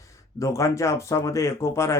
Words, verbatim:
दोघांच्या आपसामध्ये एकोपा